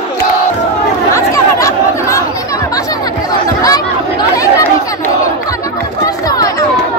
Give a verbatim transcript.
আজকে আমরা বাসায় থাকতে পারলাম না।